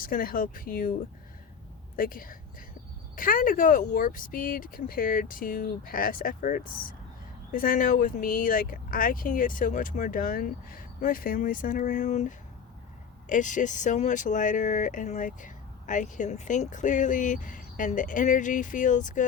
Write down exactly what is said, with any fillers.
It's going to help you like kind of go at warp speed compared to past efforts. Because I know with me, like, I can get so much more done when my family's not around. It's just so much lighter, and like I can think clearly and the energy feels good.